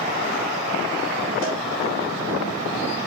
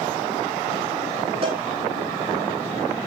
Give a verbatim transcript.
(no speech)